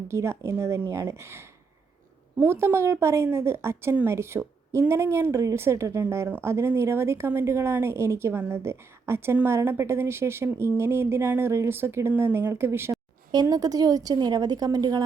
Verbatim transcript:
ഭാഗ്യത എന്ന് തന്നെയാണ്. മൂത്ത മകൾ പറയുന്നത് അച്ഛൻ മരിച്ചു. ഇന്നലെ ഞാൻ റീൽസ് ഇട്ടിട്ടുണ്ടായിരുന്നു. അതിന് നിരവധി കമൻറ്റുകളാണ് എനിക്ക് വന്നത്. അച്ഛൻ മരണപ്പെട്ടതിന് ശേഷം ഇങ്ങനെ എന്തിനാണ് റീൽസൊക്കെ ഇടുന്നത്, നിങ്ങൾക്ക് വിഷം എന്നൊക്കെ ചോദിച്ച് നിരവധി കമൻറ്റുകളാണ്